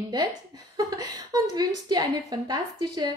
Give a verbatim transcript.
und wünsche dir eine fantastische